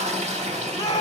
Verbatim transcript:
(no speech)